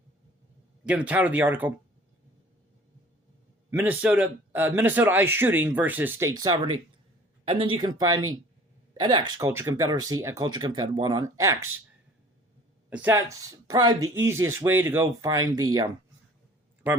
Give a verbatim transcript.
Again, the title of the article, Minnesota, uh, Minnesota ICE shooting versus state sovereignty. And then you can find me at X, Culture Confederacy, at Culture Confed one on X. That's probably the easiest way to go find the um,